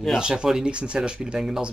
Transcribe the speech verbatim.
Ja. Ich stelle vor, die nächsten Zelda-Spiele werden genauso